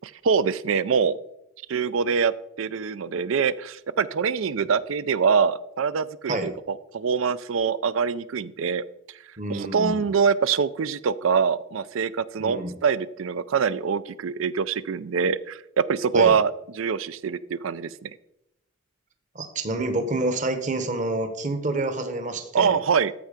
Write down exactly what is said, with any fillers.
そうですね。もう、週ごでやってるので、で、やっぱりトレーニングだけでは、体作りというかはい。パ、パフォーマンスも上がりにくいんで、うほとんん。どやっぱ食事とか、まあ、生活のスうん。タイルっていうのがかなり大きく影響してくるんで、やっぱりそこはい。は重要視してるっていう感じですね。あ、ちなみに僕も最近その筋トレを始めましああ、て、はい。